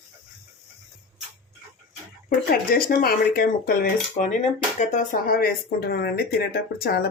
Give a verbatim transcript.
ఇప్పుడు కట్ చేసిన మామిడికాయ ముక్కలు వేసుకొని నేను పిక్కతో సహా వేసుకుంటున్నానండి. తినేటప్పుడు చాలా